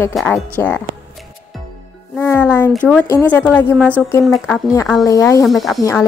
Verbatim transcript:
jaga aja. Nah lanjut, ini saya tuh lagi masukin make upnya Alea ya, make upnya Alea